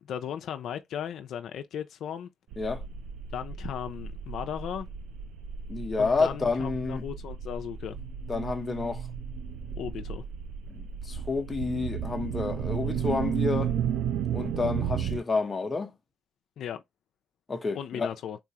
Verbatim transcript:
darunter Might Guy in seiner acht Gate Swarm. Ja. Dann kam Madara. Ja, und dann, dann kam Naruto und Sasuke. Dann haben wir noch Obito. Tobi haben wir, äh, Obito haben wir und dann Hashirama, oder? Ja. Okay. Und Minato.